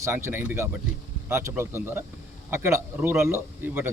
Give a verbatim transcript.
sanction అయింది కాబట్టి రాష్ట్ర ప్రభుత్వం ద్వారా అక్కడ రూరల్లో ఇవ్వడం